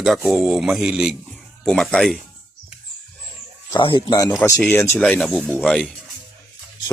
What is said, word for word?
Ako mahilig pumatay. Kahit na ano kasi yan sila ay nabubuhay.